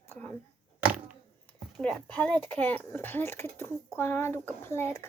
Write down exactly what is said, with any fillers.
Kocham. Dobra, paletkę. Paletkę drugą, druga paletka.